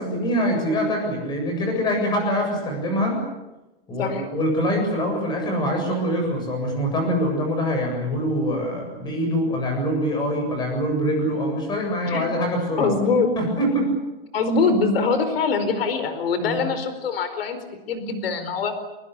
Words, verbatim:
الدنيا هيسيبها تكنيك، لان كده كده هيجي حد هيعرف يستخدمها، صح. والكلاينت في الاول وفي الاخر هو عايز شغله يخلص، هو مش مهتم اللي قدامه ده هيعمله له بايده ولا يعمله له باي اي ولا يعمله له برجله، او مش فارق معاه، هو عايز حاجه بسرعه. مظبوط مظبوط، بس هو ده فعلا دي حقيقه، وده اللي انا شفته مع كلاينتس كتير جدا، ان هو